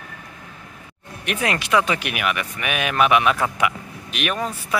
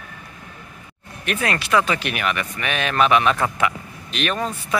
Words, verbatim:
以前来た時にはですね、まだなかったイオンスタ